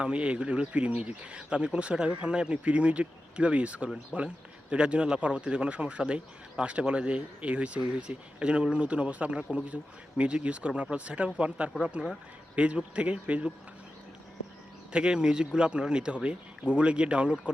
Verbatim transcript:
আমি এগুলো এগুলো ফ্রি মিউজিক। তো আমি কোনো সেট আপে ফান নাই, আপনি ফ্রি মিউজিক কীভাবে ইউজ করবেন বলেন? তো এটার জন্য পরবর্তীতে কোনো সমস্যা দেয়, লাস্টে বলে যে এই হয়েছে ওই হয়েছে। এই জন্য বলুন নতুন অবস্থা আপনারা কোনো কিছু মিউজিক ইউজ করবেন, আপনারা সেট আপে পান, তারপরে আপনারা ফেসবুক থেকে ফেসবুক থেকে মিউজিকগুলো আপনারা নিতে হবে, গুগলে গিয়ে ডাউনলোড করে